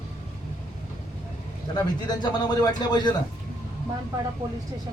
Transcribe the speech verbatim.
त्यांना भीती त्यांच्या मनामध्ये वाटल्या पाहिजे ना. Manpada police station